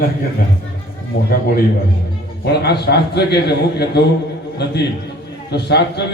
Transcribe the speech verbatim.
મોટા પડી વાત પણ આ શાસ્ત્ર કે છે હું કહેતો નથી તો શાસ્ત્ર